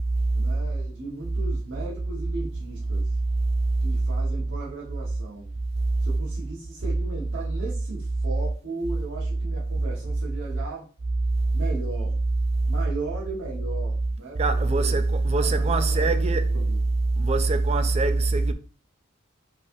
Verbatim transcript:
né, de muitos médicos e dentistas que fazem pós-graduação. Se eu conseguisse segmentar nesse foco, eu acho que minha conversão seria já melhor, maior e melhor. Né? Cara, você, você consegue, você consegue seguir